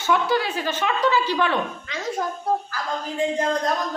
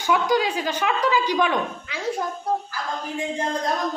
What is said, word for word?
শর্ত দিয়েছে, তো শর্তটা কি বলো? আমি শর্ত আবার বিদেশ যাবো, যেমন